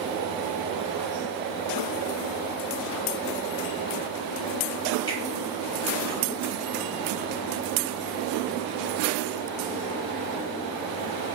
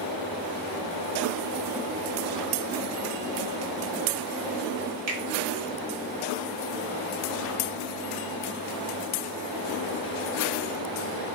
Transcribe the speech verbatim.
(no speech)